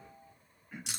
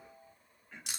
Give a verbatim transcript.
(no speech)